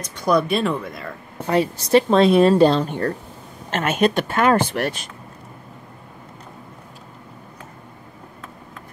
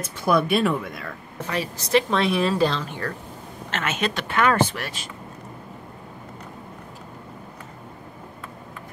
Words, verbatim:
it's plugged in over there. If I stick my hand down here and I hit the power switch,